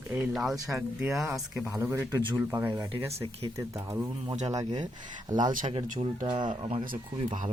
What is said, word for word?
এই লাল শাক দিয়া আজকে ভালো করে একটু ঝোল পাকাইবা, ঠিক আছে? খেতে দারুণ মজা লাগে। লাল শাকের ঝোলটা আমার কাছে খুবই ভালো